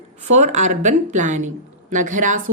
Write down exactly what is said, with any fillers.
Four urban planning. നഗരാസൂത്രണം